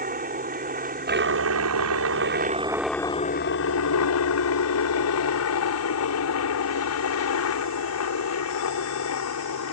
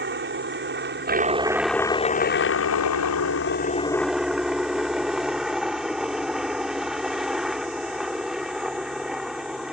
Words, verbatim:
(no speech)